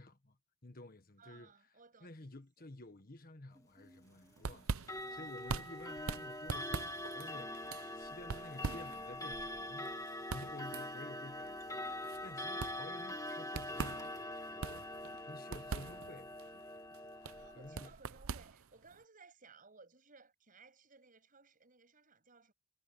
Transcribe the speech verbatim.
场吗？你懂我意思吗？就是、嗯、我懂，那是友叫友谊商场吗？还是什么？我忘了。所以我们一般还是要多说，而且西单它那个街码在变长，我我我也会改。但其实桃园它需要特征会，它需要特征会。我刚刚就在想，我就是挺爱去的那个超市，那个商场叫什么？